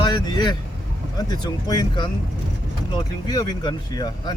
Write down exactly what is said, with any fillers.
ai ni e an ti chung point kan lo tling via win kan sia